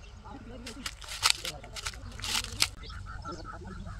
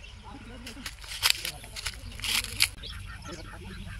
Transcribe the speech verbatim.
Thank you.